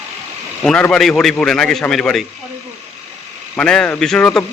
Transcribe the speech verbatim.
ওনার বাড়ি হরিপুরে নাকি স্বামীর বাড়ি? মানে বিশেষত